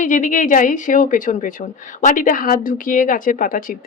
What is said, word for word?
আমি যেদিকেই যাই সেও পেছন পেছন মাটিতে হাত ঢুকিয়ে গাছের পাতা ছিঁড়তে